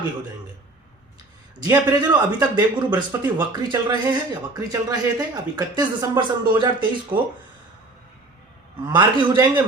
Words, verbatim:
हो जाएंगे। जी हाँ प्रियजनों, अभी तक देवगुरु बृहस्पति वक्री चल रहे हैं या वक्री चल रहे थे। अब इकतीस दिसंबर सन दो हजार तेईस को मार्गी हो जाएंगे,